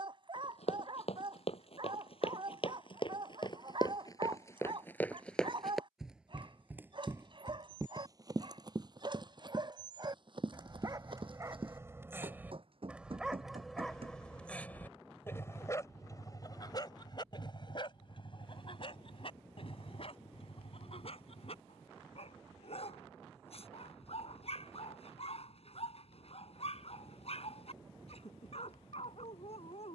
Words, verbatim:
(no speech)